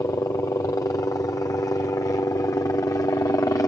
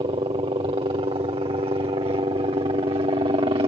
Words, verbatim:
(no speech)